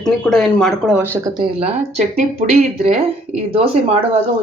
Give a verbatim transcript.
ಚಟ್ನಿ ಕೂಡ ಏನು ಮಾಡ್ಕೊಳ್ಳೋ ಅವಶ್ಯಕತೆ ಇಲ್ಲ. ಚಟ್ನಿ ಪುಡಿ ಇದ್ದರೆ ಈ ದೋಸೆ ಮಾಡುವಾಗ